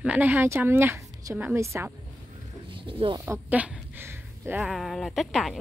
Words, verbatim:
Mã này hai trăm nha, cho mã mười sáu. Rồi ok. Là là tất cả những